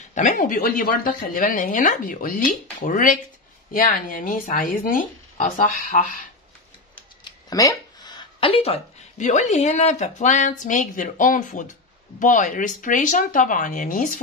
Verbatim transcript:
تمام. وبيقول لي برضه خلي بالنا هنا بيقول لي correct، يعني يا ميس عايزني اصحح. تمام. قال لي طيب بيقول لي هنا the plants make their own food by respiration. طبعا يا ميس